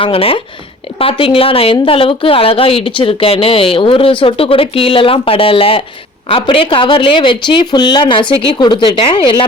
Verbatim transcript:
வாங்கினேன். பார்த்தீங்களா நான் எந்த அளவுக்கு அழகாக இடிச்சிருக்கேன்னு. ஒரு சொட்டு கூட கீழெல்லாம் படலை. அப்படியே கவர்லேயே வச்சு ஃபுல்லாக நசுக்கி கொடுத்துட்டேன். எல்லாம்